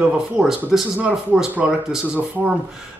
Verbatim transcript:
of a forest, but this is not a forest product, this is a farm